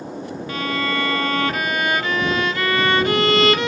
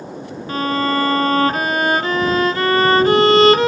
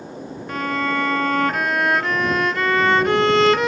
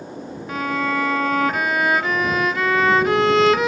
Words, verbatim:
(no speech)